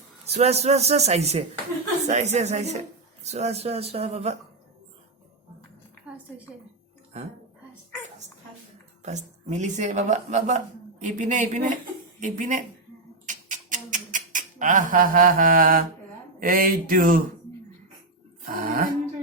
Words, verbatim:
চোৱা চোৱা চোৱা চাইছে চাইছে চাইছে চোৱা চোৱা চোৱা বাবা ফাৰ্ষ্ট মিলিছে বাবা বাবা ইপিনে ইপিনে ইপিনে আহা হা হা এইটো